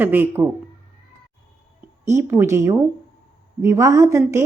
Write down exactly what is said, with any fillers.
ಬೇಕು. ಈ ಪೂಜೆಯು ವಿವಾಹದಂತೆ